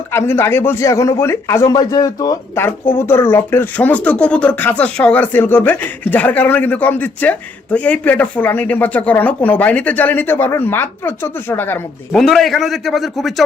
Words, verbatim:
আমি কিন্তু আগে বলছি এখনো বলি, আজম ভাই যেহেতু তার কবুতরের লফটের সমস্ত কবুতর খাঁচার সহকারে সেল করবে, যার কারণে কিন্তু কম দিচ্ছে। তো এই পেয়ারটা ফুল রানিং ডিম বাচ্চা করানো, কোনো ভাই নিতে চালিয়ে নিতে পারবেন মাত্র চোদ্দশো টাকার মধ্যে। বন্ধুরা এখানেও দেখতে পাচ্ছেন খুবই